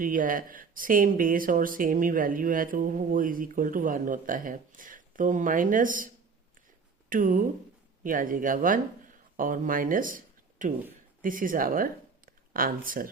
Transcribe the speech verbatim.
है same base और same ही value है तो वो इज इक्वल टू वन होता है। तो माइनस टू ये आ जाएगा वन और minus two, this is our answer.